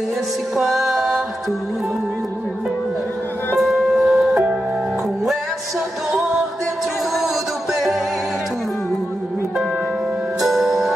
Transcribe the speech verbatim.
Esse quarto, com essa dor dentro do peito,